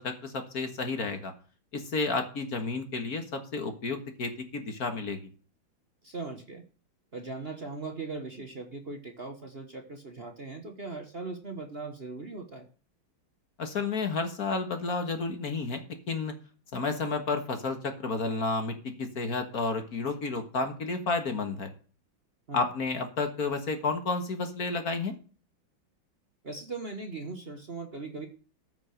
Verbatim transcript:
चक्र सबसे सही रहेगा। इससे आपकी ज़मीन के लिए सबसे उपयुक्त खेती की दिशा मिलेगी। समझ गया। पर जानना चाहूँगा कि अगर विशेषज्ञ कोई टिकाऊ फसल चक्र सुझाते हैं, तो क्या हर साल उसमें बदलाव ज़रूरी होता है? असल में हर साल बदलाव ज़रूरी नहीं है, लेकिन समय-समय पर फसल चक्र बदलना मिट्टी की सेहत और कीड़ों की रोकथाम के लिए फ़ायदेमंद है। हाँ, आपने अब तक वैसे कौन-कौन सी फसलें लगाई हैं? वैसे तो मैंने गेहूँ, सरसों और कभी-कभी